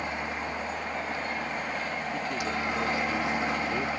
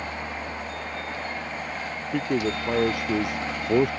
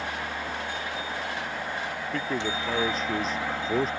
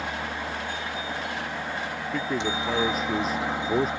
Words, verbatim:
Porque ele oferece os voos